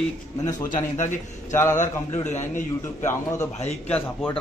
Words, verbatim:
मैंने सोचा नहीं था कि चार हजार कंप्लीट हो जाएंगे, यूट्यूब पे आऊंगा तो भाई क्या सपोर्ट